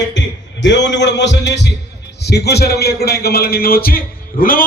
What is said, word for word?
పెట్టి దేవుణ్ణి కూడా మోసం చేసి సిగ్గుశరం లేకుండా ఇంకా మళ్ళీ నిన్న వచ్చి రుణమా